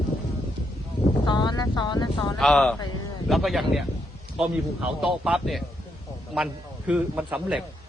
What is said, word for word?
ซ้อนแล้วซ้อนแล้วซ้อนแล้วแล้วก็อย่างเนี้ยพอมีภูเขาโตปั๊บเนี่ยมันคือมันสำเร็จ